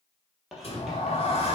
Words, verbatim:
(no speech)